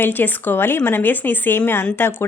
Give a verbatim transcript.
Boil చేసుకోవాలి. మనం వేసిన ఈ సేమియా అంతా కూడా